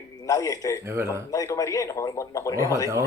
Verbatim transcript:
nadie, este, nadie comería y nos, nos moriremos de